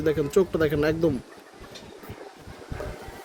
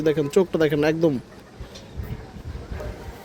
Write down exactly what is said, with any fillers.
দেখেন চোখটা দেখেন একদম